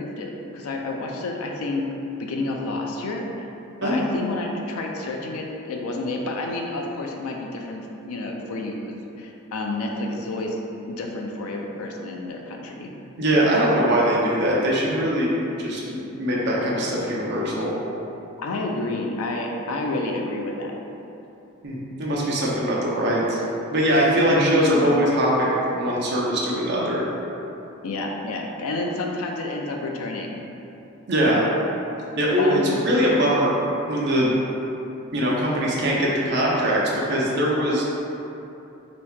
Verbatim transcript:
'Cause I I watched it, I think, beginning of last year, but I think when I tried searching it, it wasn't there. But I mean, of course, it might be different, you know, for you 'cause, um, Netflix is always different for every person in their country. Yeah, I don't know why they do that. They should really just make that kind of stuff universal. I agree. I I really agree with that. Hmm, there must be something about the rights. But yeah, I feel like shows are always hopping from one service to another. Yeah, yeah, and then sometimes it ends up returning. Yeah. Yeah, well, it's Um really a bummer when the, you know, companies can't get the contracts because there was